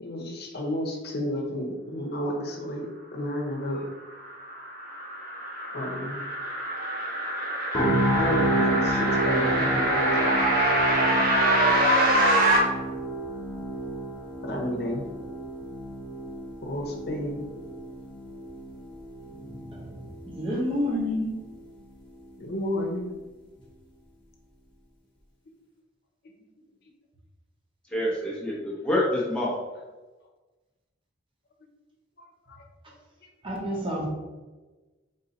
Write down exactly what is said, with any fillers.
It was just almost to nothing. And I went to sleep and I got up. Um, I don't know, it was like six thirty. But I went in full speed. Good morning. Good morning. Terry says you have to work this morning. I guess so.